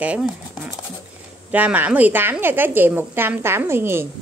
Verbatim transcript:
kéo này. Rồi mã mười tám nha các chị, một trăm tám mươi nghìn.